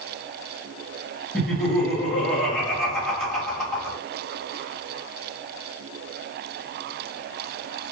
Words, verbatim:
(no speech)